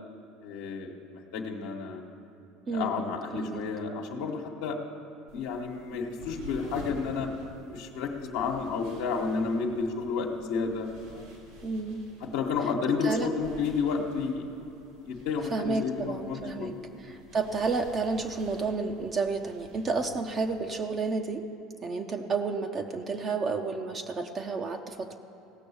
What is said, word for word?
آآ محتاج إن أنا إمم. أقعد مع أهلي شوية، عشان برضه حتى يعني ما يحسّوش بالحاجة إن أنا مش مركّز معاهم أو بتاع، وإن أنا مدّي للشغل وقت زيادة. إمم. حتى لو كانوا مقدّرين إن تعالَ الشغل ممكن ييجي وقت ي يتضايقوا من حاجة فاهماك زي دي، ما طبعًا، باقدرش برضه. فاهماك. طَب تعالَ تعالَ نشوف الموضوع من من زاوية تانية، أنت أصلًا حابب الشغلانة دي؟ يعني أنت م أول ما اتقدّمت لها وأول ما اشتغلتها وقعدت فترة